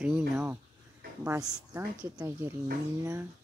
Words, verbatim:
tangerina, ó. Bastante tangerina.